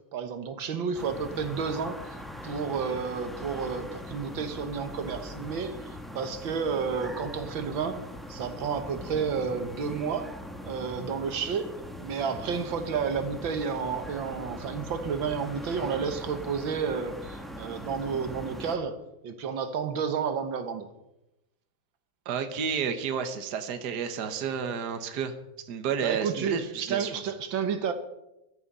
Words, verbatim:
par exemple. Donc chez nous, il faut à peu près deux ans pour, euh, pour, euh, pour qu'une bouteille soit mise en commerce. Mais parce que euh, quand on fait le vin, ça prend à peu près euh, deux mois euh, dans le chai. Mais après, une fois que la, la bouteille est en, est en, enfin une fois que le vin est en bouteille, on la laisse reposer euh, euh, dans, nos, dans nos caves et puis on attend deux ans avant de la vendre. Ok, ok, ouais, c'est assez intéressant ça, en tout cas. C'est une bonne. Ben, écoute, euh, une belle je, je t'invite à